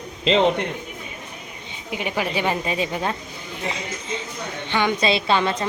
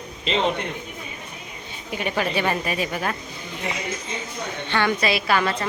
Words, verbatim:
तिकडे पडदे बांधतायत हे बघा. हा आमचा एक कामाचा